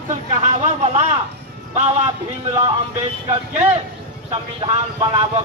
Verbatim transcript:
कहावा वाला बाबा भीमराव अम्बेडकर के संविधान बनाव